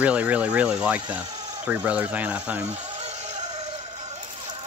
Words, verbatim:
Really, really, really like the Three Brothers Anna foams.